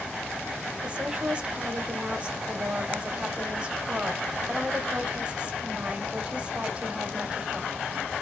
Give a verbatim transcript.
The Socialist Party denounced the bill as a populist ploy, but all the protests combined were too slight to have much effect.